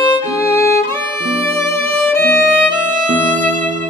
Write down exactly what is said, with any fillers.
(no speech)